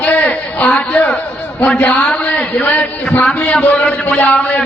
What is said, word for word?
ਅੱਜ ਪੰਜਾਬ ਨੇ ਜਿਵੇਂ ਕਿਸਾਨੀ ਅੰਦੋਲਨ ਚ ਪੰਜਾਬ ਨੇ